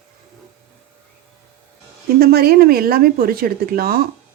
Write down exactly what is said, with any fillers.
இந்த மாதிரியே நம்ம எல்லாமே பொரிச்சு எடுத்துக்கலாம்.